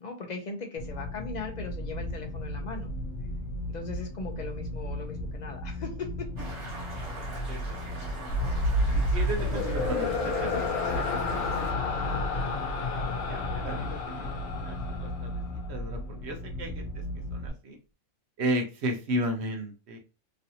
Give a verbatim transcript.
¿no? Porque hay gente que se va a caminar, pero se lleva el teléfono en la mano. Entonces, es como que lo mismo lo mismo que nada. Sí, sí, sí, sí. ¿Y tienes entonces cuando estás en las tardecitas, verdad? Porque yo sé que hay gentes que son así, excesivamente